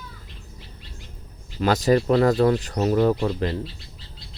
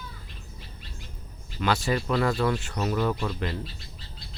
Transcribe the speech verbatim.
মাছের পোনা যখন সংগ্রহ করবেন